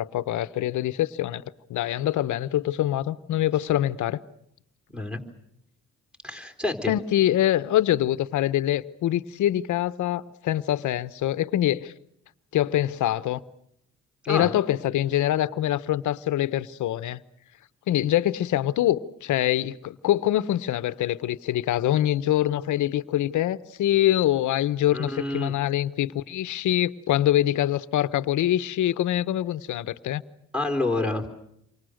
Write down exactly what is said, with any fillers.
Tra poco è il periodo di sessione, però dai, è andata bene tutto sommato, non mi posso lamentare. Bene. Senti, Senti, eh, oggi ho dovuto fare delle pulizie di casa senza senso e quindi ti ho pensato. In realtà ho ah, pensato in generale a come l'affrontassero le persone. Quindi, già che ci siamo, tu c'hai, co- come funziona per te le pulizie di casa? Ogni giorno fai dei piccoli pezzi o hai il giorno mm, settimanale in cui pulisci? Quando vedi casa sporca pulisci? Come, come funziona per te? allora,